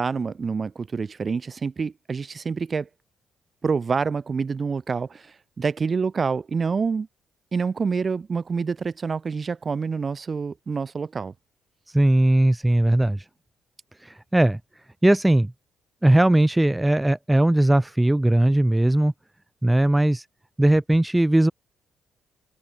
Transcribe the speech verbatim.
tá numa numa cultura diferente, é sempre a gente sempre quer provar uma comida de um local daquele local, e não e não comer uma comida tradicional que a gente já come no nosso no nosso local. Sim, sim, é verdade. É, e assim, realmente é é é um desafio grande mesmo, né, mas de repente visu